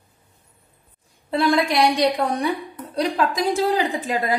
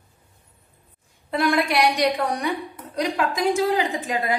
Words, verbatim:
അപ്പൊ നമ്മുടെ ക്യാൻഡി ഒക്കെ ഒന്ന് ഒരു പത്ത് മിനിറ്റ് പോലും എടുത്തിട്ടില്ല കേട്ടോ.